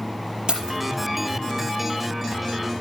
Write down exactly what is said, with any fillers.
(no speech)